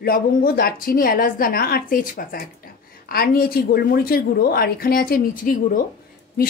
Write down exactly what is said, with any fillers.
লবঙ্গ, দারচিনি, এলাচ দানা আর তেজপাতা একটা, আর নিয়েছি গোলমরিচের গুঁড়ো, আর এখানে আছে মিচড়ি গুঁড়ো,